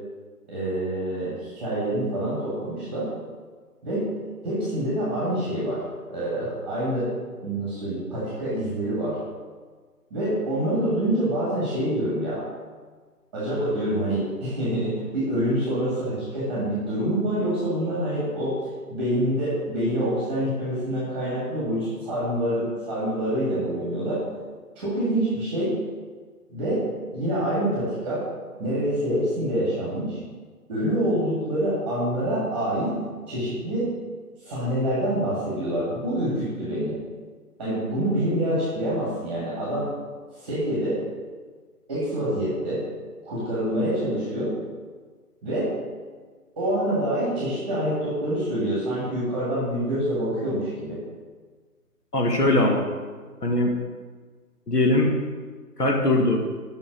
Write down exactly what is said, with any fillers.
eee, hikâyelerini falan toplamışlar ve hepsinde de aynı şey var. Eee, aynı, nasıl söyleyeyim, patika izleri var ve onları da duyunca bazen şey diyorum ya, acaba diyorum, hani, bir ölüm sonrası hakikaten bir durum mu var yoksa bunlar, hani, o beyninde beyne oksijen gitmemesinden kaynaklı vücut sarnıları sarnılarıyla mı uyanıyorlar? Çok ilginç bir şey ve yine aynı patika neredeyse hepsinde yaşanmış. Ölü oldukları anlara ait çeşitli sahnelerden bahsediyorlar. Bu ürküttü beni. Hani, bunu bilimle açıklayamazsın, yani. Adam sedyede, eks vaziyette kurtarılmaya çalışıyor ve o ana dair çeşitli anekdotları söylüyor. Sanki yukarıdan bir gözle bakıyormuş gibi. Abi şöyle ama, hani, diyelim kalp durdu.